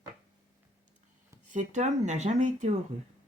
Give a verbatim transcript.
Cet homme n'a jamais été heureux.